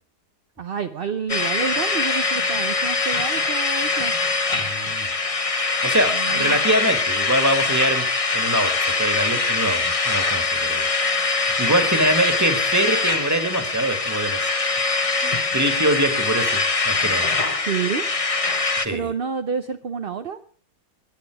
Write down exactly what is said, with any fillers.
Ah, igual, igual es grande, yo pensé que estaba mucho más pegado esa isla. Mm. O sea, relativamente, igual vamos a llegar en, en una hora, se puede ir en una hora, no alcanza, pero... Igual generalmente es que en feria te demoráis demasiado, es como de... Dirigió el viaje por eso, más que nada. Sí, pero Sí. no debe ser como una hora.